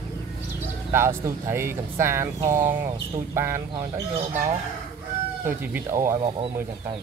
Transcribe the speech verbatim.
đào tôi thấy cầm sàn phong tôi ban phong tới vô máu tôi chỉ video ở một ôn mười chẳng tay